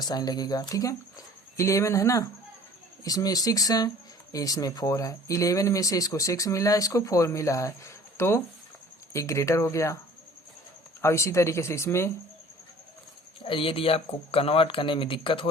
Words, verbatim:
Sign लगेगा, ठीक है। इलेवन है ना, इसमें सिक्स है, इसमें फोर है। इलेवन में से इसको सिक्स मिला है, इसको फोर मिला है, तो एक ग्रेटर हो गया। अब इसी तरीके से इसमें यदि आपको कन्वर्ट करने में दिक्कत हो